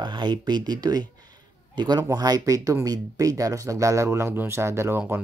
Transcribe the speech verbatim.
high paid ito eh. Hindi ko alam kung high paid to, mid paid. Halos naglalaro lang dun sa dalawang